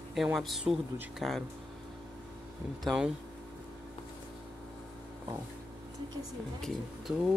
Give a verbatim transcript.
é um absurdo de caro. Então, ó, aqui tudo.